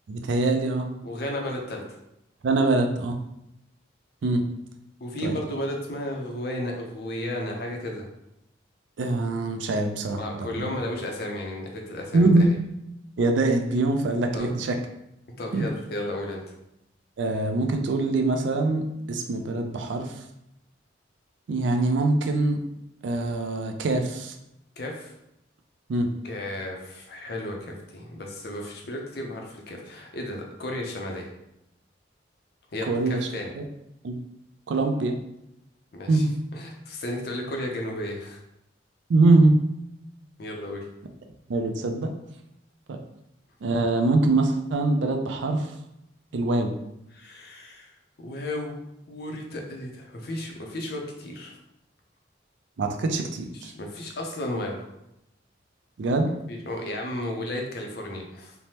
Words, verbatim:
بيتهيألي اه. وغانا بلد تالتة. غانا بلد اه. مم. وفي طيب. برضو بلد اسمها غوانا غويانا حاجة كده. آه مش عارف بصراحة، ما طب. كلهم ما لقوش أسامي يعني من قلة الأسامي تقريبا. يا ضاقت بيهم فقال لك ايه طب تشك. طب يلا يلا قول أنت. آه ممكن تقول لي مثلا اسم بلد بحرف، يعني ممكن آه كاف. كاف. مم. كاف حلوة كاف دي، بس ما فيش بلاد كتير بحرف الكاف. ايه ده، ده كوريا الشمالية. يلا كوريا كاف تاني. الشمالية. كولومبيا. ماشي. بس انت تقولي كوريا الجنوبية. مم. يلا قولي. ما بتصدق. طيب. آه ممكن مثلا بلد بحرف الواو. واو. وريتا ايه ده، مفيش مفيش واو كتير. ما اعتقدش كتير. مفيش اصلا واو. بجد. مفيش يا عم، ولاية كاليفورنيا.